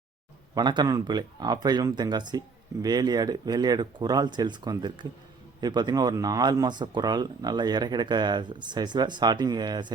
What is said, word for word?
வணக்கம் நண்பர்களே, ஆப்பையும் தென்காசி வேலையாடு வேலையாடு குரால் சேல்ஸுக்கு வந்திருக்கு. இது பார்த்திங்கன்னா ஒரு நாலு மாத குரால் நல்லா இறக்கிடக்க சைஸில் ஸ்டார்டிங்